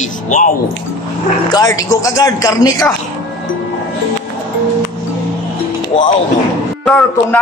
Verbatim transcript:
Wow! Guard, ikaw ka guard, karne ka! Wow! Lord, kung na